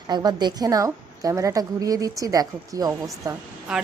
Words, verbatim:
একবার দেখে নাও, ক্যামেরাটা ঘুরিয়ে দিচ্ছি, দেখো কি অবস্থা। আর